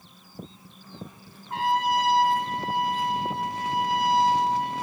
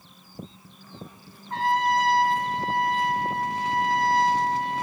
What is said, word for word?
(no speech)